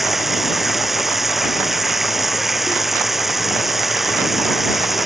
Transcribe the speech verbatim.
(no speech)